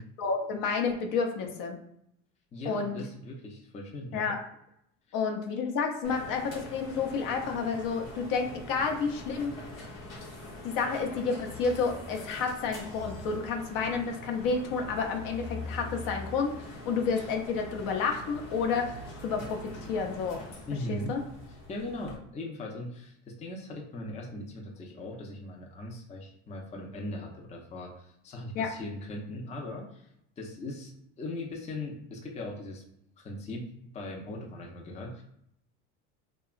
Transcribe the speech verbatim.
so für meine Bedürfnisse. Ja, Und das ist wirklich voll schön, ja. ja, und wie du sagst, es macht einfach das Leben so viel einfacher, weil so du denkst, egal wie schlimm die Sache ist, die dir passiert, so, es hat seinen Grund. So, du kannst weinen, das kann wehtun, aber am Endeffekt hat es seinen Grund und du wirst entweder drüber lachen oder drüber profitieren, so. Verstehst Mhm. du? Ja, genau, ebenfalls. Und das Ding ist, das hatte ich bei meiner ersten Beziehung tatsächlich auch, dass ich meine Angst, sag ich mal, vor dem Ende hatte oder vor Sachen, die Ja, passieren könnten. Aber das ist irgendwie ein bisschen, es gibt ja auch dieses Prinzip beim Autofahren, hab ich mal gehört.